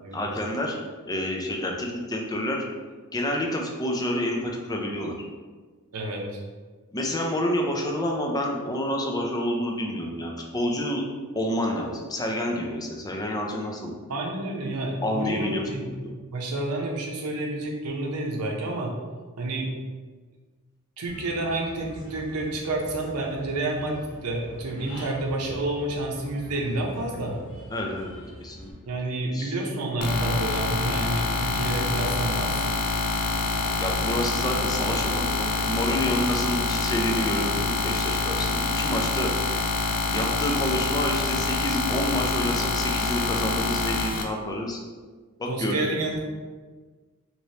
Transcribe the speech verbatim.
Hakemler, eee, şeyler, teknik direktörler genellikle futbolcuları empati kurabiliyorlar. Evet. Mesela Mourinho başarılı ama ben onun nasıl başarılı olduğunu bilmiyorum yani. Futbolcu olman lazım. Sergen gibi mesela. Sergen Yalçın nasıl Aynen öyle. Yani anlayabiliyorsun? başarılarına bir şey söyleyebilecek durumda değiliz belki ama hani Türkiye'den hangi teknik direktörü çıkartsan bence Real Madrid'de, atıyorum Inter'de başarılı olma şansı yüzde elliden fazla. Evet, evet, kesinlikle. Yani biliyorsun onların kadrolarını yani Türkiye'ye kıyasla. Ya burası zaten savaş alanı. Mourinho'nun nasıl titrediğini görüyoruz Beşiktaş karşısında. İki maçta yaptığı konuşma işte sekiz on maç oynasak sekizini kazandığımız dediğini ne yaparız? Bak gördük.